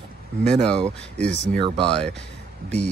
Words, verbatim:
Minnow is nearby. The